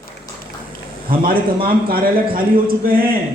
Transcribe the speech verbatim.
हमारे तमाम कार्यालय खाली हो चुके हैं।